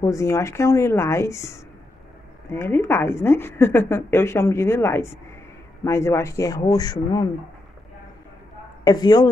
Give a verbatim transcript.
Cozinha, eu acho que é um lilás. É lilás, né? Eu chamo de lilás. Mas eu acho que é roxo o nome. É violeta.